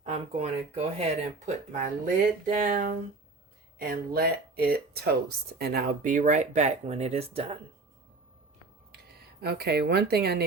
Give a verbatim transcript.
I'm going to go ahead and put my lid down and let it toast. And I'll be right back when it is done. Okay, one thing I need